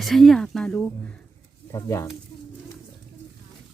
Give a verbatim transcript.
ใช่อยากนะดูพักอยาก